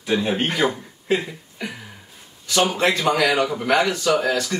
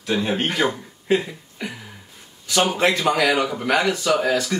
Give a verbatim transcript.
den her video. Som rigtig mange af jer nok har bemærket, så er skid